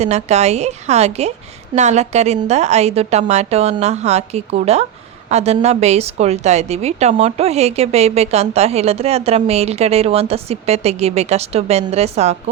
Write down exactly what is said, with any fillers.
ಮೆಣಸಿನಕಾಯಿ ಹಾಗೆ ನಾಲ್ಕರಿಂದ ಐದು ಟೊಮ್ಯಾಟೋವನ್ನು ಹಾಕಿ ಕೂಡ ಅದನ್ನು ಬೇಯಿಸ್ಕೊಳ್ತಾ ಇದ್ದೀವಿ. ಟೊಮೊಟೊ ಹೇಗೆ ಬೇಯಬೇಕಂತ ಹೇಳಿದ್ರೆ ಅದರ ಮೇಲ್ಗಡೆ ಇರುವಂಥ ಸಿಪ್ಪೆ ತೆಗಿಬೇಕು, ಅಷ್ಟು ಬೆಂದರೆ ಸಾಕು.